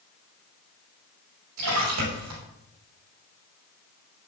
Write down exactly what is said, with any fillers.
(no speech)